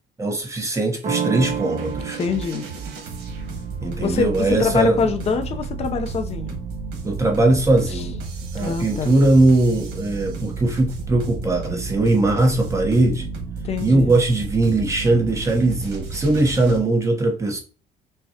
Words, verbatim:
é o suficiente para os três cômodos. Entendi. Entendeu? Você, você trabalha essa... com ajudante ou você trabalha sozinho? Eu trabalho sozinho. A ah, pintura tá. no, é, porque eu fico preocupado, assim, eu emasso a parede. Entendi. E eu gosto de vir lixando e deixar lisinho. Porque se eu deixar na mão de outra pessoa